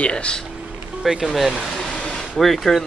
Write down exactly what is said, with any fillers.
Yes. Break him in. We're currently